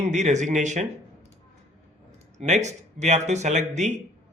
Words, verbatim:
the resignation. Next we have to select the